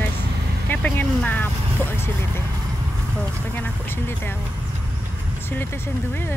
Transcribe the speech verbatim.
guys. Kayak pengen napuk silite. Oh, pengen napuk silite aku. Silite sing duwe